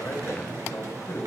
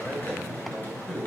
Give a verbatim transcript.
Right there.